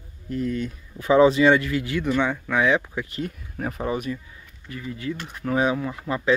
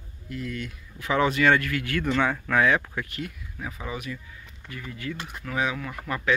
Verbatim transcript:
E o farolzinho era dividido na, na época aqui, né? O farolzinho dividido, não é uma, uma peça